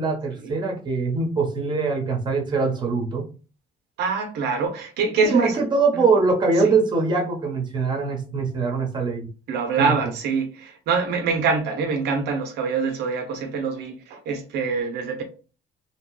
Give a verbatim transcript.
La tercera, que es imposible alcanzar el cero absoluto. Ah, claro. ¿Qué, qué es Sí, un más que es? todo Ah, por los caballeros del sí, zodiaco que mencionaron, es- mencionaron esa ley. lo hablaban, Antes. sí. No, me, me encantan, ¿eh? Me encantan los Caballeros del Zodíaco, siempre los vi este, desde